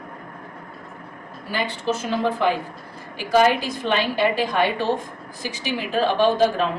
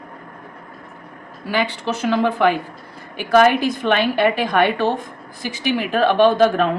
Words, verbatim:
Next question number five. A kite is flying at a height of sixty meter above the ground.